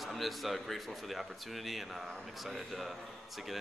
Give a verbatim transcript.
I'm just uh, grateful for the opportunity, and uh, I'm excited to, to get in.